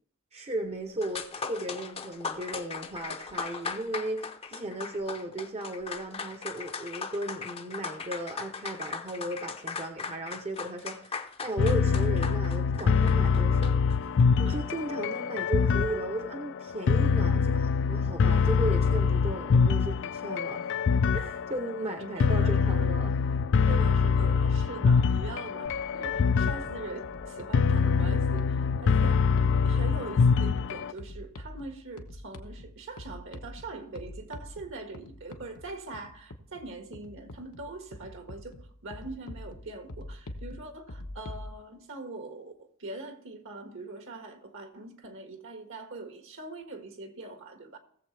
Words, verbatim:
是没错，我特别认可你这个文化差异。因为之前的时候，我对象我有让他说，我我说你你买一个 iPad 吧，然后我有把钱转给他，然后结果他说，哎呀，我有熟人呐、我找他买。我说你就正常的买就可以了。我说啊，那便宜呢？说啊，好吧，最后也劝不动，然后就不劝了，就买买到这盘了。是的，一样的，上次人喜欢这种关系，而且很有意思的一点就是，他们是从是上上辈到上一辈，以及到现在这一辈，或者再下再年轻一点，他们都喜欢找关系，就完全没有变过。比如说，呃，像我别的地方，比如说上海的话，你可能一代一代会有一稍微有一些变化，对吧？